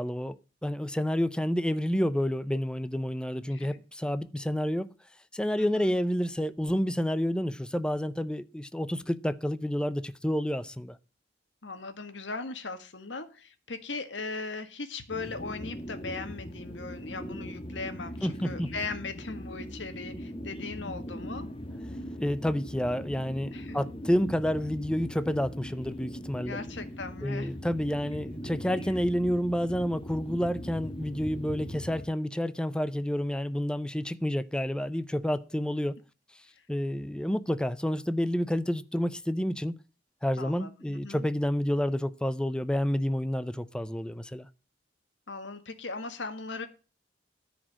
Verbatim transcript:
O hani, o senaryo kendi evriliyor böyle benim oynadığım oyunlarda çünkü hep sabit bir senaryo yok. Senaryo nereye evrilirse, uzun bir senaryoya dönüşürse bazen tabii, işte, otuz kırk dakikalık videolar da çıktığı oluyor aslında. Anladım, güzelmiş aslında. Peki, eee, hiç böyle oynayıp da beğenmediğin bir oyun, "Ya, bunu yükleyemem çünkü beğenmedim bu içeriği." dediğin oldu mu? Eee, tabii ki ya, yani attığım kadar videoyu çöpe de atmışımdır büyük ihtimalle. Gerçekten mi? Eee, tabii, yani çekerken eğleniyorum bazen ama kurgularken, videoyu böyle keserken, biçerken fark ediyorum, yani, "Bundan bir şey çıkmayacak galiba." deyip çöpe attığım oluyor. Eee, mutlaka sonuçta belli bir kalite tutturmak istediğim için her zaman, Anladım. Hı eee, hı. çöpe giden videolar da çok fazla oluyor. Beğenmediğim oyunlar da çok fazla oluyor mesela. Anladım. Peki ama sen bunları